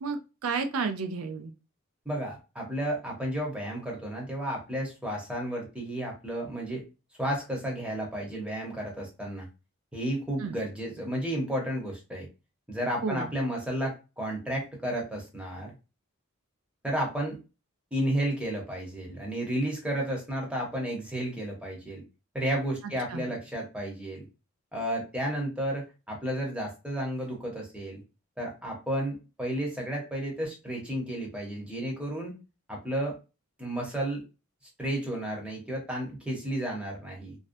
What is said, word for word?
मग काय काळजी घ्यावी? बघा, आपलं आपण जेव्हा व्यायाम करतो ना, तेव्हा आपल्या श्वासांवरतीही आपलं म्हणजे श्वास कसा घ्यायला पाहिजे व्यायाम करत असताना, हेही खूप हं. गरजेचं म्हणजे इम्पोर्टंट गोष्ट आहे. जर हो. आपण आपल्या मसलला कॉन्ट्रॅक्ट करत असणार, तर आपण इन्हेल केलं पाहिजे आणि रिलीज करत असणार, तर आपण एक्झेल केलं पाहिजे. तर ह्या गोष्टी अच्छा. आपल्या लक्षात पाहिजे. अ, त्यानंतर आपलं जर जास्तच अंग दुखत असेल, तर आपण पहिले सगळ्यात पहिले तर स्ट्रेचिंग केली पाहिजे. जेणेकरून आपलं मसल स्ट्रेच होणार नाही किंवा ताण खेचली जाणार नाही.